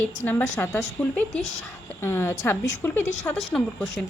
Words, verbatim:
page number সাতাশ ফুল পেজে ছাব্বিশ ফুল পেজে সাতাশ নম্বর কোশ্চেন